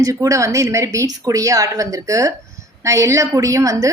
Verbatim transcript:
அஞ்சு கூட வந்து இது மாதிரி பீட்ஸ் கூடியே ஆர்டர் வந்திருக்கு. நான் எல்லா கூடியும் வந்து